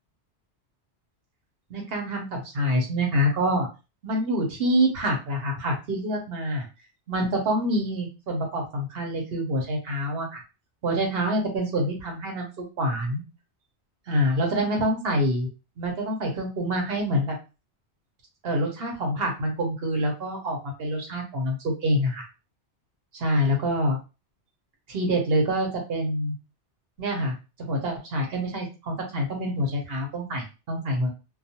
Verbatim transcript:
ในการทำกับชายใช่ไหมคะก็มันอยู่ที่ผักแหละค่ะผักที่เลือกมามันจะต้องมีส่วนประกอบสำคัญเลยคือหัวไชเท้าอะค่ะหัวไชเท้าเนี่ยจะเป็นส่วนที่ทำให้น้ำซุปหวานอ่าเราจะได้ไม่ต้องใส่มันจะต้องใส่เครื่องปรุงมากให้เหมือนแบบเออรสชาติของผักมันกลมกลืนแล้วก็ออกมาเป็นรสชาติของน้ำซุปเองอะค่ะใช่แล้วก็ทีเด็ดเลยก็จะเป็นเนี่ยค่ะจะหัวจับฉ่ายเอ้ยไม่ใช่ของจับฉ่ายต้องเป็นหัวไชเท้าต้องใส่ต้องใส่หัว